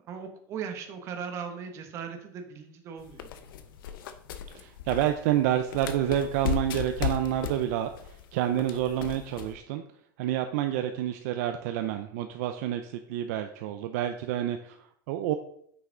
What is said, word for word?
Ama o, o yaşta o kararı almaya cesareti de bilinci de olmuyor. Ya belki de derslerde zevk alman gereken anlarda bile kendini zorlamaya çalıştın. Hani yapman gereken işleri ertelemen, motivasyon eksikliği belki oldu. Belki de hani o, o